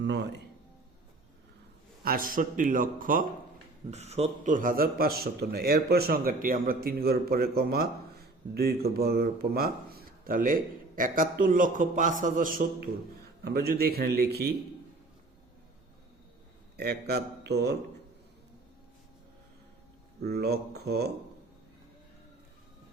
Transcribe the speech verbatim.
নয় আটষট্টি লক্ষ সত্তর হাজার পাঁচশত নয়। এরপর সংখ্যাটি আমরা তিন ঘরের পরে কমা দুই ঘরের কমা, তাহলে একাত্তর লক্ষ পাঁচ হাজার সত্তর। আমরা যদি এখানে লিখি একাত্তর লক্ষ